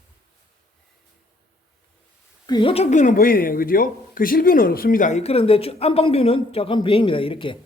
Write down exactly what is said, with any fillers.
그 요쪽 뷰는 보이네요. 그죠? 그 실뷰는 없습니다. 그런데 안방 뷰는 조금 보입니다. 이렇게.